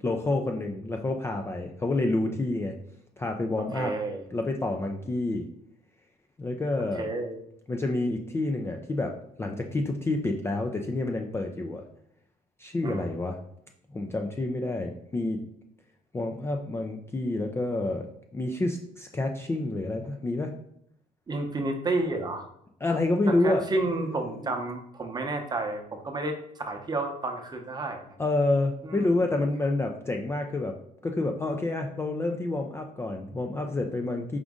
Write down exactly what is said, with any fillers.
โลคอลคนหนึ่งแล้วเขาพาไปเขาก็เลยรู้ที่ไงพาไปวอร์มอัพแล้วไปต่อมังกี้แล้วก็มันจะมีอีกที่หนึ่งอ่ะที่แบบหลังจากที่ทุกที่ปิดแล้วแต่ที่นี่มันยังเปิดอยู่อ่ะชื่ออะไรวะผมจำชื่อไม่ได้มีวอร์มอัพมังกี้แล้วก็มีชื่อ sketching หรืออะไรป่ะมีป่ะ Infinity เหรออะไรก็ไม่รู้อ่ะ sketching ผมจำผมไม่แน่ใจผมก็ไม่ได้สายเที่ยวตอนกลางคืนเท่าไหร่เออไม่รู้ว่าแต่มันมันแบบเจ๋งมากคือแบบก็คือแบบอ๋อโอเคอ่ะเราเริ่มที่วอร์มอัพก่อนวอร์มอัพเสร็จไปมังกี้